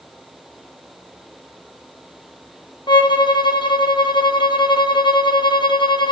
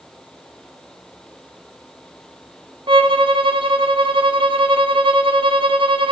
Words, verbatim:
(no speech)